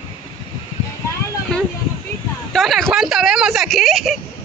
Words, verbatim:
Tona, ¿cuánto vemos aquí?